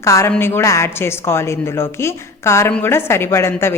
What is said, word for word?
కారంని కూడా యాడ్ చేసుకోవాలి ఇందులోకి. కారం కూడా సరిపడంత